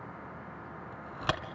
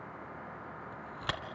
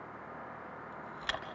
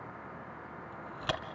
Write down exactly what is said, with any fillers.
(no speech)